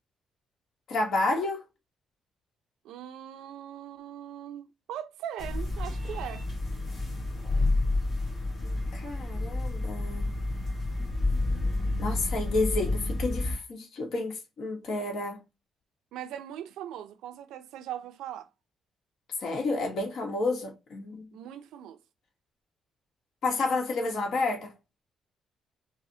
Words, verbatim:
Trabalho? Hum, pode ser, acho que é. Caramba. Nossa, aí desenho fica difícil. Pens... hum, Pera. Mas é muito famoso, com certeza você já ouviu falar. Sério? É bem famoso? Hum. Muito famoso. Passava na televisão aberta?